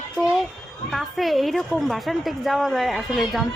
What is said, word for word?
এত কাছে এইরকম ভাসানটেক যাওয়া যায় আসলে জানতে